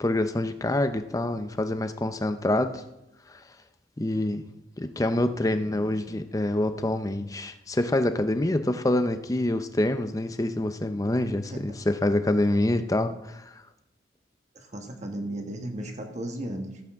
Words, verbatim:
progressão de carga e tal, em fazer mais concentrado, e, e que é o meu treino, né, hoje, é, atualmente. Você faz academia? Eu tô falando aqui os termos, nem sei se você manja, se você faz academia e tal. Eu faço academia desde os meus catorze anos.